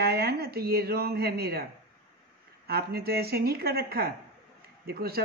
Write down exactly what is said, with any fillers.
आया ना तो ये रॉन्ग है मेरा, आपने तो ऐसे नहीं कर रखा। देखो सब